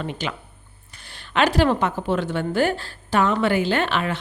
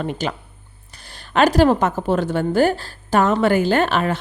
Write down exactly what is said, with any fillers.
பண்ணிக்கலாம். அடுத்து நம்ம பார்க்க போகிறது வந்து தாமரையில் அழகாக